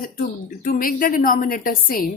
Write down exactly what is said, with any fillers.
to, to make the denominator same,